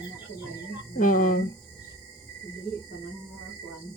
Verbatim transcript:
Mm.